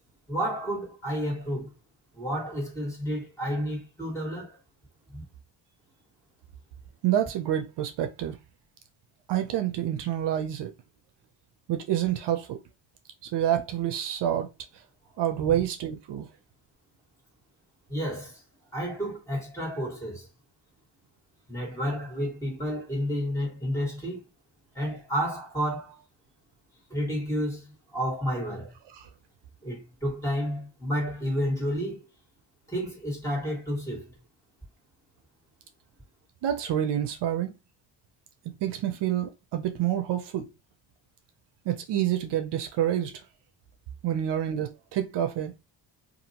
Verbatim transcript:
What could I improve? What skills did I need to develop? That's a great perspective. I tend to internalize it, which isn't helpful. So you actively sought out ways to improve. Yes, I took extra courses, networked with people in the in- industry, and asked for critiques of my work. It took time, but eventually things started to shift. That's really inspiring. It makes me feel a bit more hopeful. It's easy to get discouraged when you're in the thick of it.